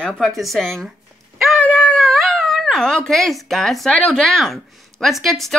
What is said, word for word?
Now practice saying, okay, guys, settle down. Let's get started.